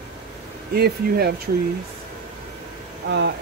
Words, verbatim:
if you have trees. Uh,